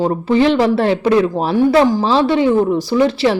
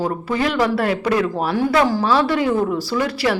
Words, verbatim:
ஒரு புயல் வந்தால் எப்படி இருக்கும் அந்த மாதிரி ஒரு சுழற்சி அந்த